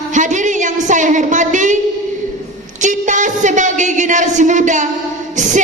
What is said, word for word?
Hadirin yang saya hormati, kita sebagai generasi muda